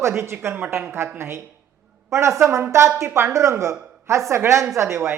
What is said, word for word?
कधी चिकन मटण खात नाही, पण असं म्हणतात की पांडुरंग हा सगळ्यांचा देव आहे.